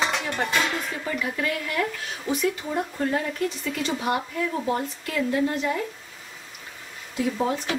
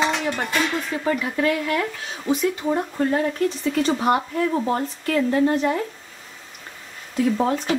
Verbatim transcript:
या बर्तन को उसके ऊपर ढक रहे हैं उसे थोड़ा खुला रखें जिससे कि जो भाप है वो बॉल्स के अंदर ना जाए। तो ये बॉल्स के